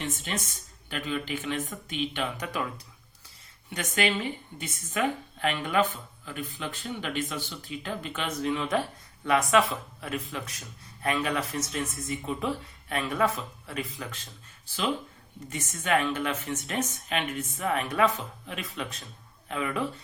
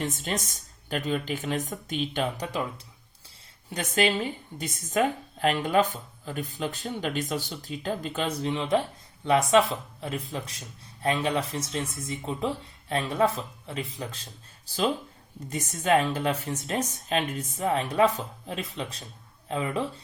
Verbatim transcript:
incidence that we have taken as the theta ಅಂತ ತೊಗೊಳ್ತೀವಿ. The same way, this is the angle of reflection, that is also theta, because we know the laws of reflection. Angle of incidence is equal to angle of reflection. So this is the angle of incidence and this is the angle of reflection. ಅವೆರಡು